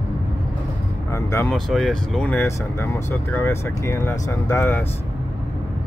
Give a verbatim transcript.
Andamos, hoy es lunes, andamos otra vez aquí en las andadas.